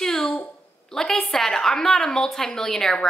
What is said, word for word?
do, like I said, I'm not a multi-millionaire